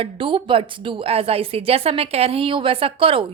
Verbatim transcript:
Do buts do as I से, जैसा मैं कह रही हूँ वैसा करो।